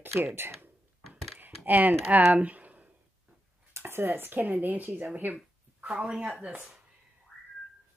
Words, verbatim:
cute. And um, so that's Ken and Nancy's over here crawling up this